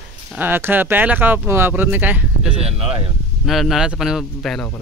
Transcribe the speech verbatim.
ख प्यायला का वापरत नाही काय? नळ नळाचं पाणी प्यायला वापरत.